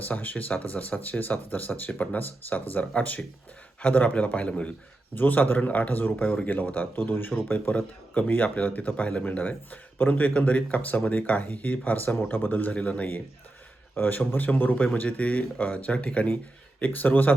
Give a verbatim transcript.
सहाशे, सात हजार सातशे, सात हजार सातशे पन्नास, सात हजार आठशे हा दर आपल्याला पाहायला मिळेल. जो साधारण आठ हजार रुपयावर गेला होता तो दोनशे रुपये परत कमी आपल्याला तिथं पाहायला मिळणार आहे. परंतु एकंदरीत कापसामध्ये काहीही फारसा मोठा बदल झालेला नाही आहे. शंभर शंभर रुपये म्हणजे ते ज्या ठिकाणी एक सर्वसाधारण